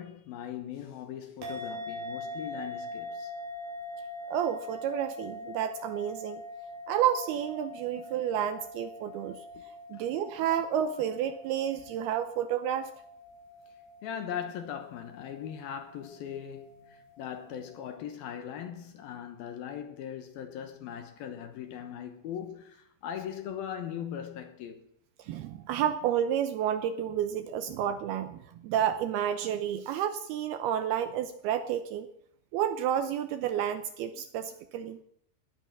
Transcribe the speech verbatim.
My main hobby is photography, mostly landscapes. Oh, photography. That's amazing. I love seeing the beautiful landscape photos. Do you have a favorite place you have photographed? Yeah, that's a tough one. I we have to say that the Scottish Highlands and the light there's the just magical every time I go. I discover a new perspective. I have always wanted to visit a Scotland. The imagery I have seen online is breathtaking. What draws you to the landscape specifically?